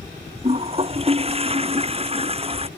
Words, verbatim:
(no speech)